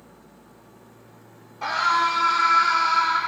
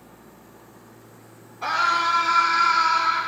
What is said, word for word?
(no speech)